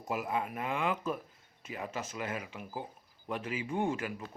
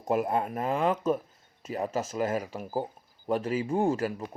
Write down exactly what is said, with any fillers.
Pukul a'naq di atas leher tengkuk, wadribu dan pukul